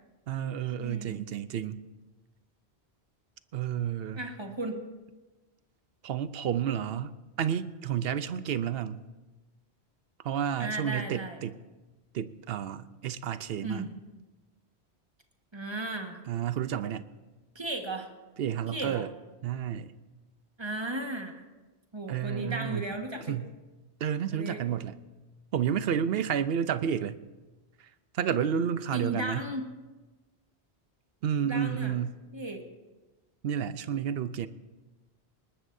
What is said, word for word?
เออเออเอออืมเจ๋งเจ๋งจริงเอออ่ะของคุณของผมเหรออันนี้ของย้ายไปช่องเกมแล้วกันเพราะว่าอ่าได้ช่วงนี้ติดได้ติดติดเอ่อ เอช อาร์ เค อืมมากอ่าอ่าคุณรู้จักไหมเนี่ยพี่เอกเหรอพี่เอกฮันล็อกเกอร์พี่เอกเหรอได้อ่าโหเคนนี้ดังอยู่ออแล้วรู้จักสิเออน่าจะรู้จัคนนี้กกันหมดแหละผมยังไม่เคยรู้ไม่มีใครไม่รู้จักพี่เอกเลยถ้าเกิดว่ารุ่นรุ่นคราวจริงเดียวกันนะดังอืมอืดังอ่ะมอืมพี่เอกนี่แหละช่วงนี้ก็ดูเกม